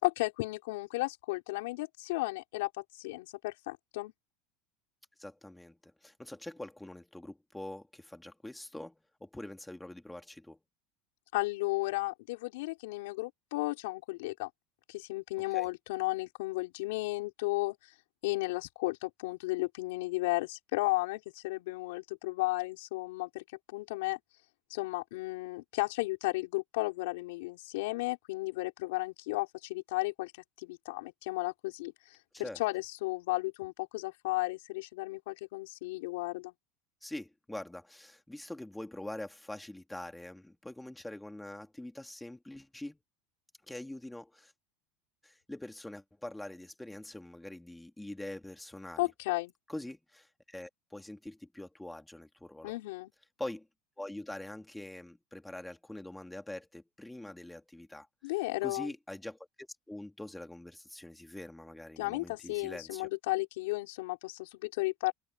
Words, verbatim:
Okay, quindi comunque l'ascolto, la mediazione e la pazienza, perfetto. Esattamente. Non so, c'è qualcuno nel tuo gruppo che fa già questo, oppure pensavi proprio di provarci tu? Allora, devo dire che nel mio gruppo c'è un collega che si impegna Okay, molto, no, nel coinvolgimento e nell'ascolto appunto delle opinioni diverse, però a me piacerebbe molto provare, insomma, perché appunto a me, insomma, mhmm, piace aiutare il gruppo a lavorare meglio insieme, quindi vorrei provare anch'io a facilitare qualche attività, mettiamola così. Perciò certo. adesso valuto un po' cosa fare, se riesci a darmi qualche consiglio, guarda. Sì, guarda, visto che vuoi provare a facilitare, mhmm, puoi cominciare con attività semplici che aiutino le persone a parlare di esperienze o magari di idee personali. Okay, Così, ehm, puoi sentirti più a tuo agio nel tuo ruolo. mh-mh, Poi può aiutare anche, mhmm, preparare alcune domande aperte prima delle attività, vero. così hai già qualche spunto se la conversazione si ferma magari nei Ultimamente ha momenti di senso, in silenzio. modo tale che io, insomma, possa subito ripar